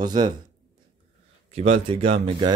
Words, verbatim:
עוזב. קיבלתי גם מגהץ.